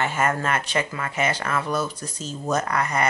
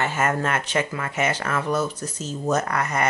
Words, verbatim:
I have not checked my cash envelopes to see what I have